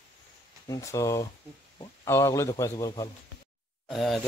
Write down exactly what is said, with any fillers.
চ আৰু আগলৈ দেখুৱাইছোঁ বাৰু ভাল।